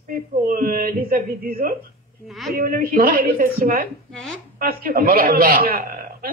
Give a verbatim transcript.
pour euh, les avis des autres. نعم. parce que